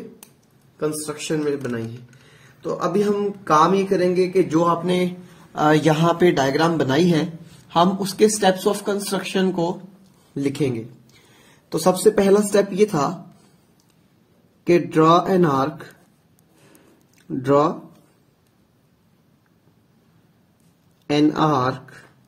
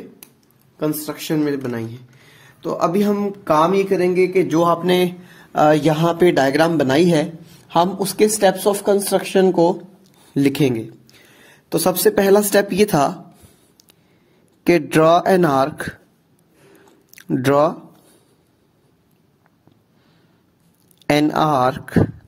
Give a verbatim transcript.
Construction में बनाई है। तो अभी हम काम ये करेंगे कि जो आपने यहाँ पे डायग्राम बनाई है हम उसके स्टेप्स ऑफ कंस्ट्रक्शन को लिखेंगे। तो सबसे पहला स्टेप ये था कि draw an arc, draw an arc